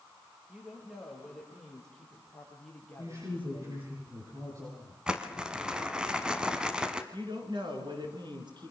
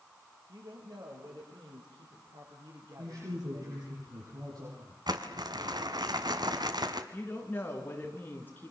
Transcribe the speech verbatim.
You don't know what it means to keep his property together. You don't know what it means to keep